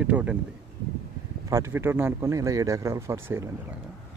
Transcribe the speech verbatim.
feet road అనేది forty feet road అనుకుని ఇలా ఏడు ఎకరాలు ఫర్ సేల్ అండి ఇలాగా